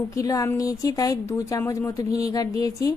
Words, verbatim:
দু কিলো আম নিয়েছি, তাই দু চামচ মতো ভিনিগার দিয়েছি।